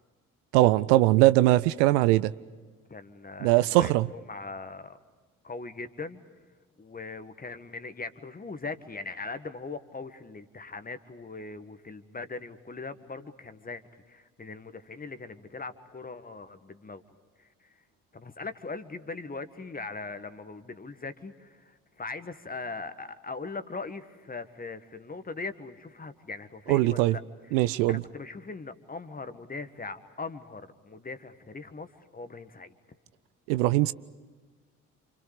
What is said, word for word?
طبعا طبعا، لا ده ما فيش كلام عليه ده. كان ده كان الصخرة. لعيب مع قوي جدا. و- وكان من يعني كنت بشوفه ذكي، يعني على قد ما هو قوي في الالتحامات و- وفي البدني وكل ده، برضه كان ذكي، من المدافعين اللي كانت بتلعب كرة بدماغه. طب هسألك سؤال جه في بالي دلوقتي، على لما ب- بنقول ذكي، فعايز أس... أ- اقول لك رأيي في في في النقطة ديت، ونشوف هت يعني قول هتوافقني لي ولا لا. طيب، ماشي قول انا لي. كنت بشوف ان امهر مدافع امهر مدافع في تاريخ مصر هو ابراهيم سعيد. ابراهيم